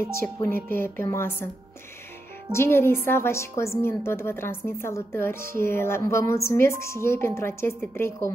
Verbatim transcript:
ce pune pe, pe masă. Ginerii Sava și Cosmin tot vă transmit salutări și vă mulțumesc și ei pentru aceste trei comunicări.